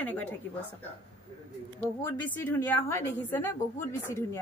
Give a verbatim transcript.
এনেকৈ থাকিব সব বহুত বেছি ধুনিয়া হয় দেখিছেনে বহুত বেছি ধুনিয়া